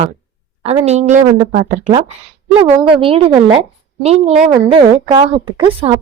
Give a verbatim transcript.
இருப்பாங்க. அதை நீங்களே வந்து பார்த்துருக்கலாம். இல்லை உங்கள் வீடுகளில் நீங்களே வந்து காகத்துக்கு சாப்பாடு